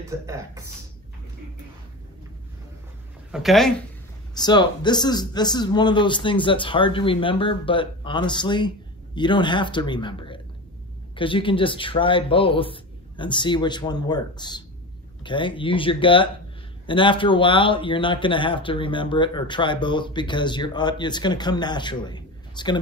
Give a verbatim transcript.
to X. Okay, so this is this is one of those things that's hard to remember, but honestly, you don't have to remember it because you can just try both and see which one works. Okay, use your gut, and after a while, you're not going to have to remember it or try both because you're uh, it's going to come naturally. It's going to